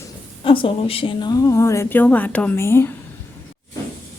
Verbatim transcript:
အဲ့ဆိုလို့ရှင်နော်တဲ့ပြောပါတော့မယ်